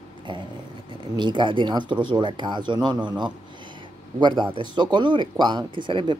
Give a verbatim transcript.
eh, mica di un altro sole a caso, no no no, guardate sto colore qua che sarebbe